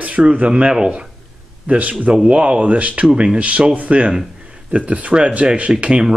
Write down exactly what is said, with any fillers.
through the metal. This, the wall of this tubing is so thin that the threads actually came